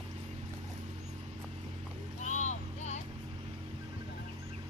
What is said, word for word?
Wow, dyan.